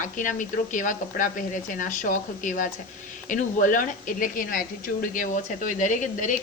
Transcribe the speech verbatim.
બાકીના મિત્રો કેવા કપડાં પહેરે છે, એના શોખ કેવા છે, એનું વલણ એટલે કે એનો એટીટ્યુડ કેવો છે, તો એ દરેકે દરેક